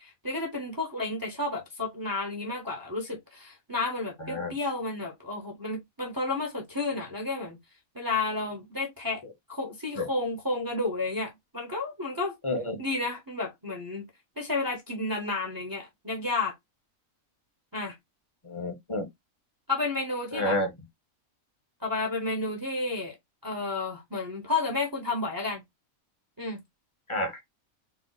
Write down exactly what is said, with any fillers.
เด็กก็จะเป็นพวกเล้ง แต่ชอบแบบซดน้ำ อย่างงี้มากกว่า รู้สึกน้ำมันแบบเปรี้ยว ๆ มันแบบ โอ้โฮ มัน มันซดแล้วมันสดชื่นอะ แล้วก็เหมือนเวลาเราได้แทะโค ซี่โครง โครงกระดูก อะไรอย่างเงี้ย มันก็ มันก็เออ ๆ ดีนะ มันแบบเหมือนได้ใช้เวลากินนาน ๆ อย่างเงี้ย ยาก ๆ อา อือฮึ เอาเป็นเมนูทอี่แบบ า ต่อไปเอาเป็นเมนูที่ เอ่อ เหมือนพ่อกับแม่คุณทำบ่อยแล้วกัน อืม อา